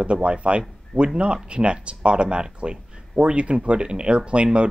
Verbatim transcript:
the Wi-Fi would not connect automatically, or you can put it in airplane mode